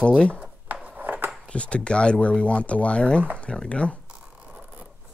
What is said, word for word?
fully, just to guide where we want the wiring. There we go.